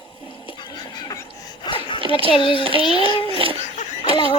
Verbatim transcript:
మా చెల్లి అలా